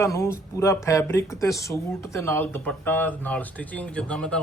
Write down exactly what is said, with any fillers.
ਤੁਹਾਨੂੰ ਪੂਰਾ ਫੈਬਰਿਕ ਤੇ ਸੂਟ ਤੇ ਨਾਲ ਦੁਪੱਟਾ ਨਾਲ ਸਟਿਚਿੰਗ ਜਿੱਦਾਂ ਮੈਂ ਤੁਹਾਨੂੰ